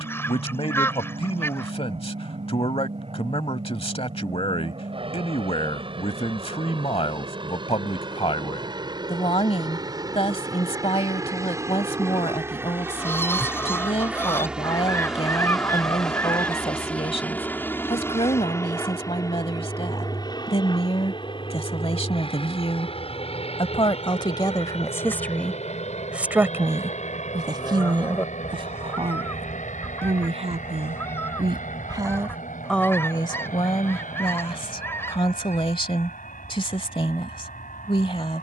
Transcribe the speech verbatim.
which made it a penal offense to erect commemorative statuary anywhere within three miles of a public highway. The longing thus inspired to look once more at the old scenes, to live for a while again among the old associations, has grown on me since my mother's death. The mere desolation of the view, apart altogether from its history, struck me with a feeling of horror. When we happy, we have always one last consolation to sustain us. We have